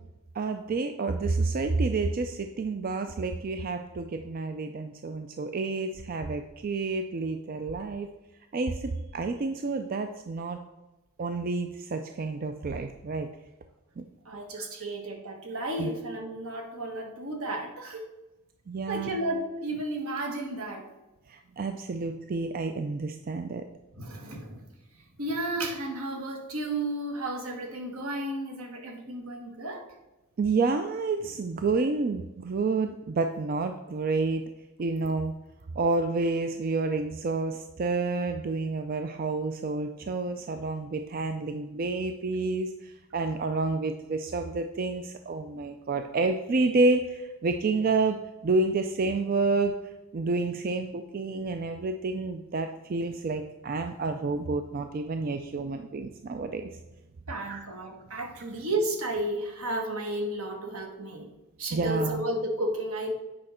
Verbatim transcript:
Uh, they or the society, they're just setting bars like you have to get married and so and so age, have a kid, lead a life. I said, I think so. That's not only such kind of life, right? I just hated that life and I'm not gonna do that. I Yeah, cannot even imagine that. absolutely. I understand it. Yeah, and how about you? How's everything going? Is every- everything going good? Yeah, it's going good, but not great. You know, always we are exhausted doing our household chores along with handling babies and along with rest of the things. Oh my God. Every day waking up, doing the same work, doing same cooking and everything, that feels like I'm a robot, not even a human beings nowadays. Thank God. At least I have my in law to help me. She does Yeah. all the cooking. I